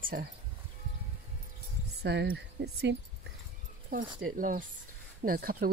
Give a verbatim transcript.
So it seemed past it last, no, a couple of weeks.